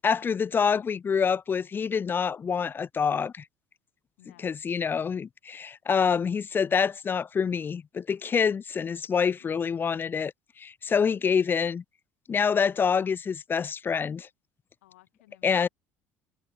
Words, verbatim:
after the dog we grew up with, he did not want a dog because, you know, um, he said, that's not for me. But the kids and his wife really wanted it. So he gave in. Now that dog is his best friend. And